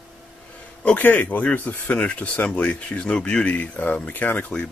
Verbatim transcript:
Okay, well here's the finished assembly. She's no beauty uh, mechanically,